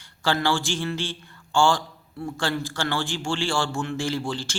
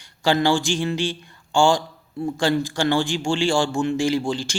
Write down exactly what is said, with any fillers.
कन्नौजी हिंदी और कन्नौजी बोली और बुंदेली बोली। ठीक